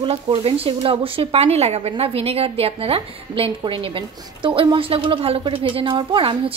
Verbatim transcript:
গুলো করবেন সেগুলো অবশ্যই পানি লাগাবেন না, ভিনেগার দিয়ে আপনারা ব্লেন্ড করে নেবেন। তো ওই মশলাগুলো ভালো করে ভেজে নেওয়ার পর আমি